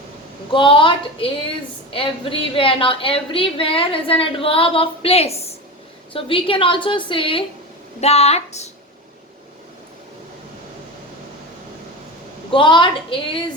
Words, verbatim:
God is everywhere. Now everywhere is an adverb of place. So we can also say that God is